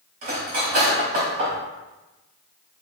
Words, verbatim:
(no speech)